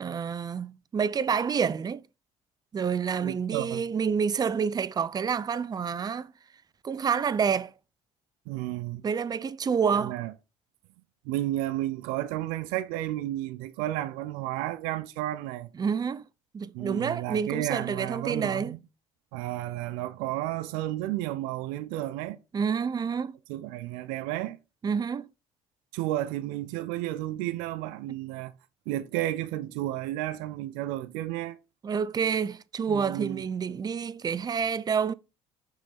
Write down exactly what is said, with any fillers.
ờ, mấy cái bãi biển đấy. Rồi là Đúng mình rồi. đi mình mình search mình thấy có cái làng văn hóa cũng khá là đẹp, Ừ. với lại mấy cái chùa. Xem nào, mình à, mình có trong danh sách đây, mình nhìn thấy có làng văn hóa Gam Chuan này. Ừ, Ừ, đúng đấy, là mình cái cũng search được làng cái mà thông tin văn hóa đấy. à, là nó có sơn rất nhiều màu lên tường ấy, Ừ, ừ, chụp ảnh là đẹp đấy. ừ, Chùa thì mình chưa có nhiều thông tin đâu, bạn à, liệt kê cái phần chùa ấy ra xong mình trao đổi tiếp nhé. ok. Chùa thì Ừ. mình định đi cái he đông.